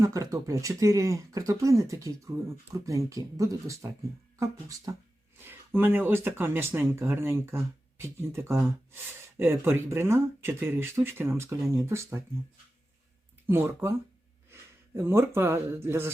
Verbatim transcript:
картопля. чотири картоплини такі крупненькі, буде достатньо. Капуста. У мене ось така м'ясненька, гарненька, така е, порібрена. чотири штучки нам з коляні достатньо. Морква. Морква для